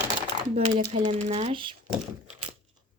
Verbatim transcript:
Böyle kalemler.